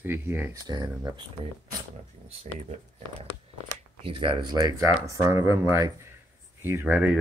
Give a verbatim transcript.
See, he ain't standing up straight. I don't know if you can see, but yeah. He's got his legs out in front of him like he's ready to